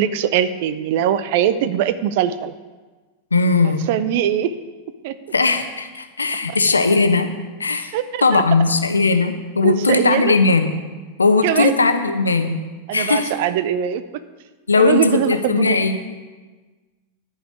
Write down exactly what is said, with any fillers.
لك سؤال تاني، لو حياتك بقت مسلسل إمم. هتسميه إيه؟ الشقيانة، طبعًا الشقيانة وبطولة الشقيانة؟ عادل إمام، كمان! وبطولة عادل إمام. أنا باعشق عادل إمام لو الراجل أنتِ ده أنا قدّام في باحبه جدًا. دماغي